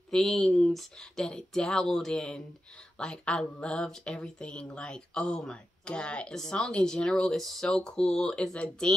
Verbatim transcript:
things that it dabbled in. Like, I loved everything. Like, oh my God. The song in general is so cool. It's a dance.